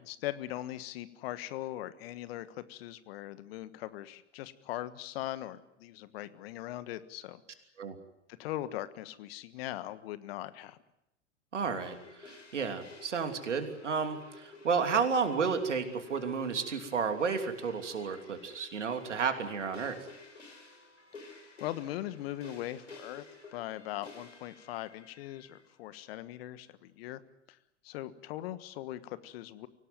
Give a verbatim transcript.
Instead, we'd only see partial or annular eclipses where the moon covers just part of the sun or leaves a bright ring around it. So Sure. the total darkness we see now would not happen. All right. Yeah, sounds good. Um, well, how long will it take before the moon is too far away for total solar eclipses, you know, to happen here on Earth? Well, the moon is moving away from Earth by about one point five inches or four centimeters every year. So total solar eclipses would